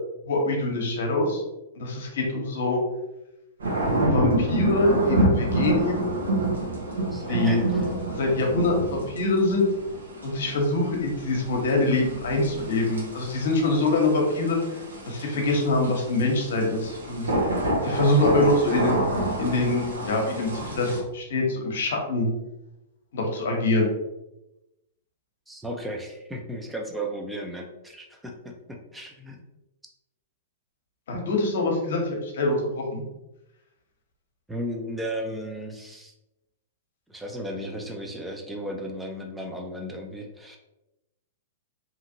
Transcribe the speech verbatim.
What We Do in the Shadows. Das, es geht um so Vampire in Vegenien, die seit Jahrhunderten Vampire sind und sich versuchen, in dieses moderne Leben einzuleben. Also die sind schon so lange Vampire, dass sie vergessen haben, was ein Menschsein ist. Und sie versuchen aber immer so in, in den, ja, wie dem Titel das steht, so im Schatten noch zu agieren. Okay, ich kann es mal probieren, ne? Ach, du hattest noch was gesagt, ich habe dich leider unterbrochen. Hm, ähm, ich weiß nicht mehr, in welche Richtung ich, äh, ich gehe heute lang mit meinem Argument irgendwie.